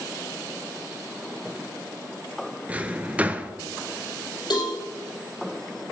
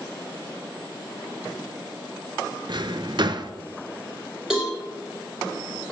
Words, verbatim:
(no speech)